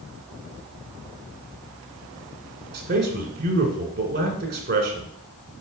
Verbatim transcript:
His face was beautiful but lacked expression.